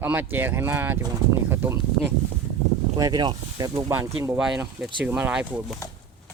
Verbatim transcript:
เอามาแจกให้มาทุกคนนี่ข้าวต้มนี่ไว้พี่น้องแบบลูกบ้านกินบ่ไหวเนาะแบบซื้อมาหลายผูดบ่